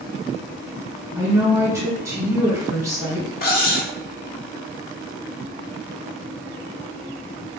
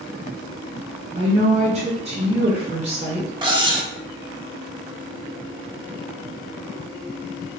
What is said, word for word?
I know I took to you at first sight.